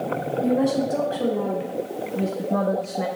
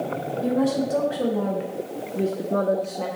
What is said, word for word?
U luistert Talk So Loud with Mother Smack.